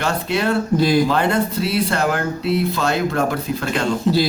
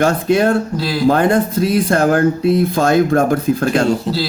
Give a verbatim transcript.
का square minus three seventy five बराबर सिफर कह लो जी।